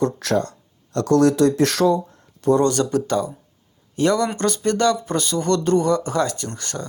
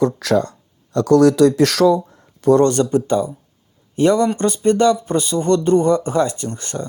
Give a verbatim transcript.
курча. А коли той пішов, Пуаро запитав: «Я вам розповідав про свого друга Гастінгса?»